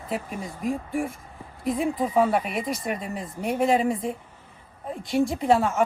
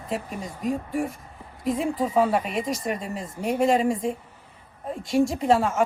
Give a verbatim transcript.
tepkimiz büyüktür. Bizim Turfan'daki yetiştirdiğimiz meyvelerimizi ikinci plana